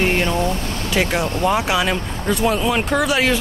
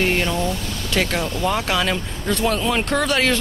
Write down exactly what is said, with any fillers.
you know, take a walk on him. There's one one curve that he was